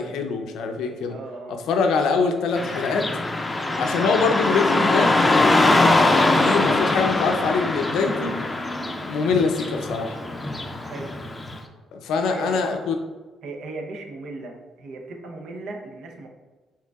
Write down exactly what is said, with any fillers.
حلو ومش عارف ايه كده، اتفرج على اول ثلاث حلقات عشان هو برضه الريتم مفيش حاجه متعرف عليه من بدايته، ممله سيكا بصراحه. فانا انا كنت هي هي مش ممله، هي بتبقى ممله للناس